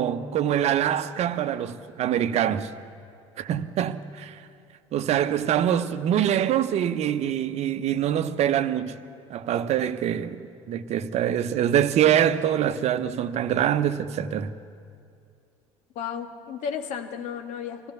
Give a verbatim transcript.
como el Alaska para los americanos. O sea, estamos muy lejos y, y, y, y no nos pelan mucho, aparte de que, de que está, es, es desierto, las ciudades no son tan grandes, etcétera. Wow, interesante, no, no había escuchado